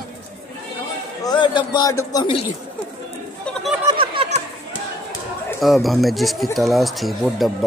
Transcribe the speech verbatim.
ओए डब्बा डब्बा मिल गया। अब हमें जिसकी तलाश थी वो डब्बा